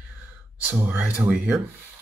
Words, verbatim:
So right away here,